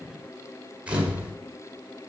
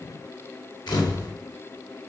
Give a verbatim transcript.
(no speech)